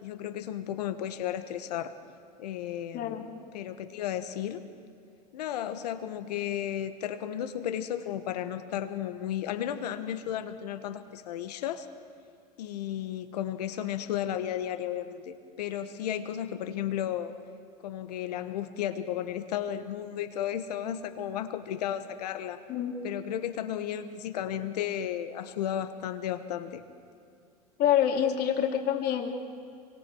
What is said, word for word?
Yo creo que eso un poco me puede llegar a estresar. Eh, Claro. pero, ¿qué te iba a decir? Nada, o sea, como que te recomiendo súper eso como para no estar como muy, al menos me- a mí me ayuda a no tener tantas pesadillas y como que eso me ayuda a la vida diaria, obviamente. Pero sí hay cosas que, por ejemplo, como que la angustia, tipo con el estado del mundo y todo eso, va a ser como más complicado sacarla. Pero creo que estando bien físicamente ayuda bastante, bastante. Claro, y es que yo creo que también